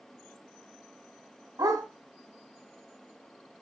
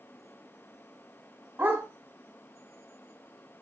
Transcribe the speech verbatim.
(no speech)